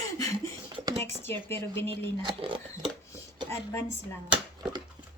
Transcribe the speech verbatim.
Next year, pero binili na. Advance lang.